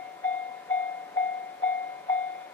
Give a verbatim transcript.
(no speech)